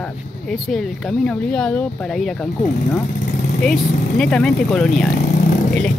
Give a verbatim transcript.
Es el camino obligado para ir a Cancún, ¿no? Es netamente colonial. El